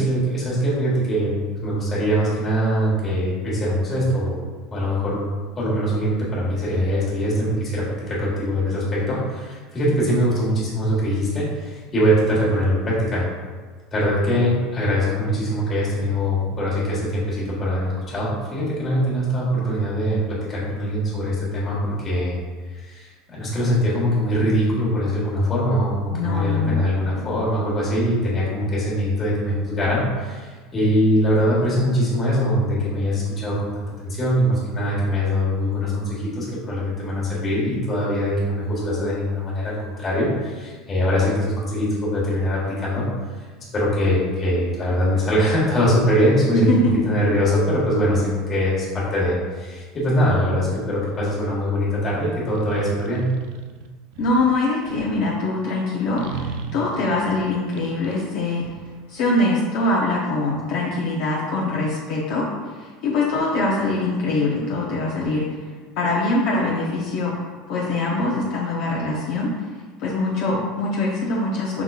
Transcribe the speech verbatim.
Eh, ¿sabes qué? Fíjate que pues, me gustaría más que nada que hiciéramos esto, o a lo mejor, o lo menos un límite para mí sería esto y esto, y quisiera platicar contigo en ese aspecto. Fíjate que sí me gustó muchísimo eso que dijiste y voy a tratar de ponerlo en práctica. La verdad que agradezco muchísimo que hayas tenido, por así que este tiempecito para haberme escuchado. Fíjate que no había tenido esta oportunidad de platicar con alguien sobre este tema porque, bueno, es que lo sentía como que muy ridículo, por decirlo de alguna forma, o como que no valía la pena de No. alguna forma, o algo así, y tenía como que ese miedo de que me juzgaran. Y la verdad aprecio muchísimo eso, de que me hayas escuchado con tanta atención y más que nada que me hayas dado muy buenos consejitos que probablemente me van a servir y todavía de que no me juzgaste de ninguna manera, al contrario. Eh, ahora sí que esos consejitos los voy a terminar aplicando. Espero que, que la verdad me salga todo súper bien. Estoy un poquito nervioso, pero pues bueno, sé que es parte de... Y pues nada, la verdad es que espero que pases una muy bonita tarde y que todo te vaya súper bien. No, no hay de qué, mira tú tranquilo, todo te va a salir increíble, sé, sé honesto, habla con tranquilidad, con respeto y pues todo te va a salir increíble, todo te va a salir para bien, para beneficio pues de ambos, de esta nueva relación, pues mucho, mucho éxito, mucha suerte.